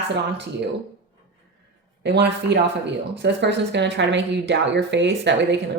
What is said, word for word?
it on to you. They want to feed off of you. So this person's going to try to make you doubt your faith. That way they can